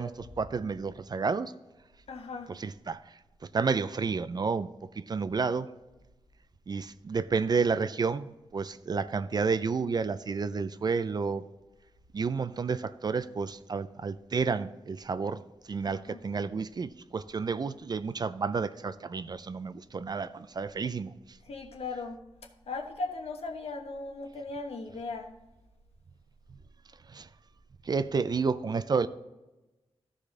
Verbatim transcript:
estos cuates medio rezagados. Ajá. Pues sí está, pues está medio frío, ¿no? Un poquito nublado. Y depende de la región, pues la cantidad de lluvia, la acidez del suelo y un montón de factores pues alteran el sabor final que tenga el whisky. Pues cuestión de gustos, y hay mucha banda de que sabes que a mí no, esto no me gustó nada, cuando sabe feísimo. Sí, claro. Ah, fíjate, no sabía, no, no tenía ni idea. ¿Qué te digo con esto?